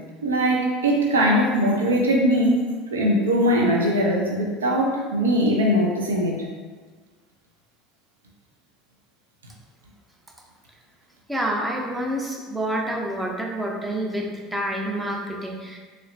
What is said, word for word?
Like it kind of motivated me to improve my energy levels without me even noticing it. Yeah, I once bought a water bottle with time marketing